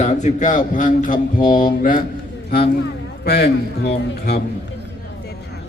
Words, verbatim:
สามสิบเก้าพังคำพองและพังแป้งทองคำ